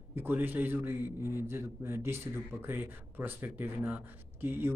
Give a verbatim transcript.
I college lai juri je district pakhe perspective na ki